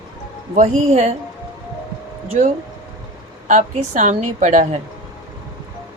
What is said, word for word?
वही है जो आपके सामने पड़ा है।